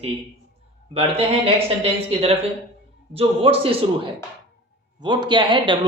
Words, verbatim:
थी। बढ़ते हैं नेक्स्ट सेंटेंस की तरफ जो वोट से शुरू है। वोट क्या है? डब्ल्यू